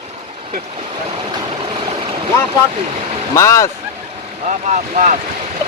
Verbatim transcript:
মাছ মাছ মাছ মাছ